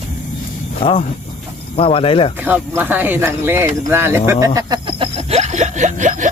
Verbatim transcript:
เอ้ามาวันไหนเลยครับมาให้นั่งเล่นนานเลย